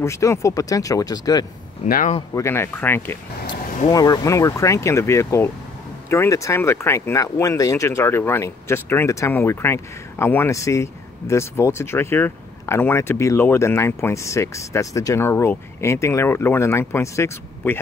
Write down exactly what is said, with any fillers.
we're still in full potential, which is good. Now we're gonna crank it. When we're, when we're cranking the vehicle, during the time of the crank, not when the engine's already running, just during the time when we crank, I want to see this voltage right here. I don't want it to be lower than nine point six. That's the general rule. Anything lower, lower than nine point six, we